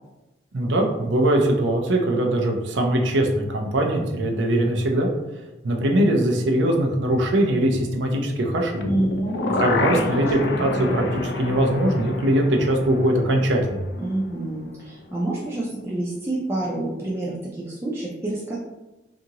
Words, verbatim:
Да, бывают ситуации, когда даже самые честные компании теряют доверие навсегда. Например, из-за серьезных нарушений или систематических ошибок. Тогда Мгм. восстановить репутацию практически невозможно, и клиенты часто уходят окончательно. Мгм. А можешь, пожалуйста, привести пару примеров таких случаев и рассказать?